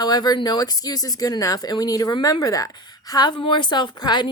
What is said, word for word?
However, no excuse is good enough, and we need to remember that. Have more self-pride in